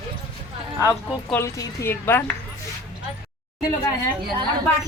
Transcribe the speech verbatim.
आपको कॉल की थी एक बार, लगाए हैं और बाकी